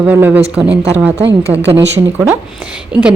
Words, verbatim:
లో వేసుకొని తర్వాత ఇంకా గణేషుని కూడా ఇంకా